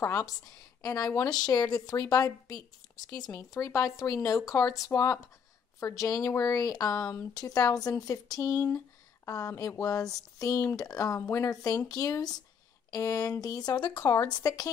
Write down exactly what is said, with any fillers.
props, and I want to share the three by B, excuse me, three by three note card swap for January um, two thousand fifteen. Um, it was themed um, winter thank yous, and these are the cards that came